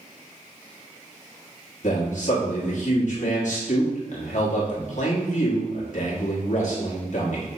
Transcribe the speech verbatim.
Then suddenly the huge man stooped and held up in plain view a dangling wrestling dummy.